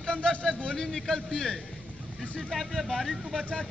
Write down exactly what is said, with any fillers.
अंदर से गोली निकलती है, इसी टाइप ये बारी को बचा